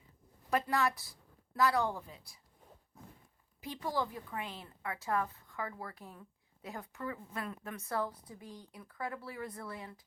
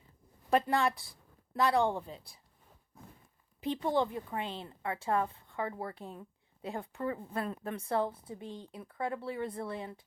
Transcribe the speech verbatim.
but not not all of it. People of Ukraine are tough, hardworking. They have proven themselves to be incredibly resilient,